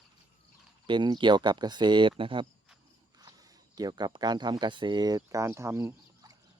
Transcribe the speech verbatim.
เป็นเกี่ยวกับเกษตรนะครับเกี่ยวกับการทำเกษตรการท